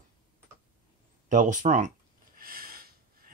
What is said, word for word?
Double sprung.